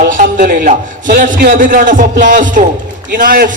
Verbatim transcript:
Alhamdulillah. So let's give a big round of applause to Inayat